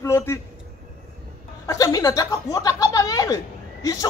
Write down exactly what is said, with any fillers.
ploti. Hata mimi nataka kuota kama wewe. Hicho